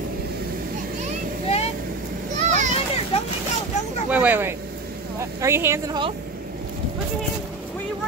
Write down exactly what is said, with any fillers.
Wait, wait, wait. Are your hands in the hole? Put your hands.